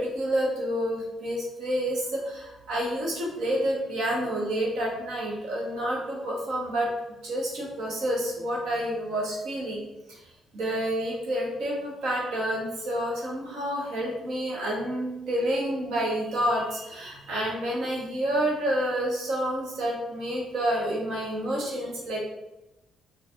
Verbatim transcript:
Particular to this place, I used to play the piano late at night, uh, not to perform but just to process what I was feeling. The reflective patterns uh, somehow helped me untilling my thoughts, and when I hear uh, songs that make uh, my emotions like